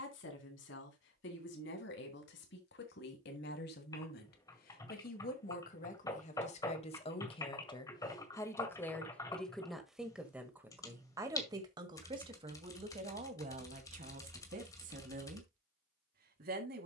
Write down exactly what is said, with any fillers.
had said of himself that he was never able to speak quickly in matters of moment, but he would more correctly have described his own character had he declared that he could not think of them quickly. "I don't think Uncle Christopher would look at all well like Charles the Fifth, said Lily. Then they